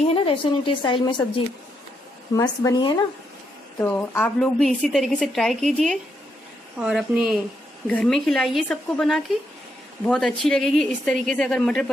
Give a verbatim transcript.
है ना restaurant style में सब्जी मस्त बनी है ना। तो आप लोग भी इसी तरीके से ट्राई कीजिए और अपने घर में खिलाइए सबको बना के, बहुत अच्छी लगेगी। इस तरीके से अगर मटर